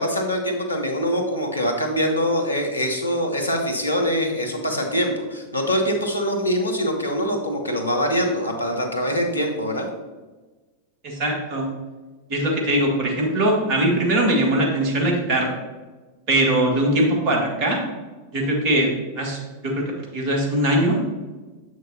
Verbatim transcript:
pasando el tiempo también uno como que va cambiando eh, eso, esas aficiones, esos pasatiempos. No todo el tiempo son los mismos, sino que uno lo- como que los va variando a, pa- a través del tiempo, ¿verdad? Exacto. Y es lo que te digo, por ejemplo, a mí primero me llamó la atención la guitarra, pero de un tiempo para acá, yo creo que has yo creo que a partir de hace un año